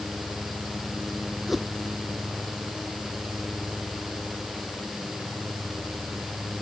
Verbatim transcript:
(no speech)